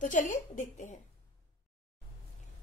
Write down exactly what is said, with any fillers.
तो चलिए देखते हैं।